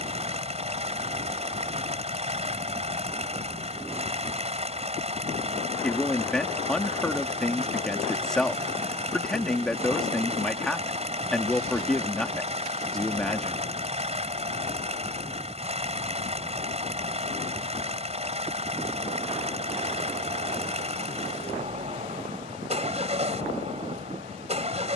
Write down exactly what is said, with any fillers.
It will invent unheard of things against itself, pretending that those things might happen, and will forgive nothing. Do you imagine?